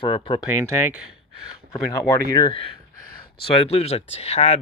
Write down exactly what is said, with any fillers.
for a propane tank, propane hot water heater. So I believe there's a tab